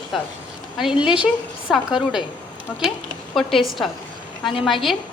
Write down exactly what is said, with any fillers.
घालतात आनी इल्लीशी साखर उडय ओके फॉर टेस्टाक आनी मागीर